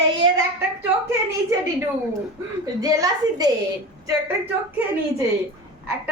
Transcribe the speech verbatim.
এর একটা চোখ খেয়ে নিয়েছে ডিডু, জেলাসিতে একটা চোখ খেয়ে নিয়েছে একটা